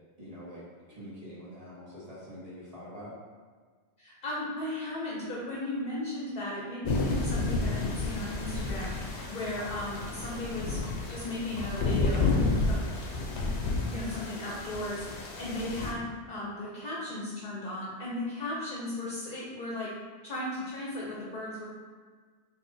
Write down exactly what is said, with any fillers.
You know, like, communicating with animals, is that something that you thought about? Um, I haven't, but when you mentioned that, it made me think of something that I had seen on Instagram where, um, somebody was just making a video of, you know, something outdoors, and they had, um, the captions turned on, and the captions were say were, like, trying to translate what the birds were